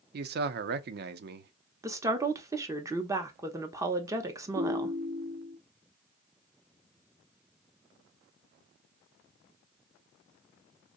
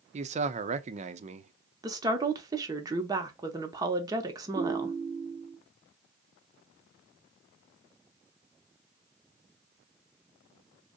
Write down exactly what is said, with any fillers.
You saw her recognize me. The startled Fisher drew back with an apologetic smile.